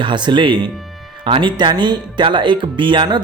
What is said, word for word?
हसले आणि त्याने त्याला एक बियाणं